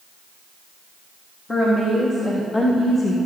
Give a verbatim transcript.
Her amaze and uneasy